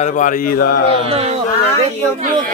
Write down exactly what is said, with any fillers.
बारी